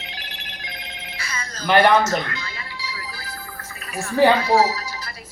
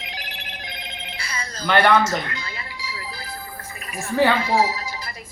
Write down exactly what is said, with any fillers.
मैदान गली, उसमें हमको